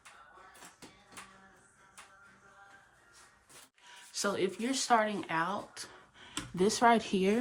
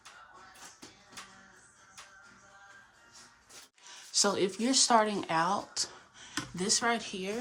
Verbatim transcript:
So if you're starting out, this right here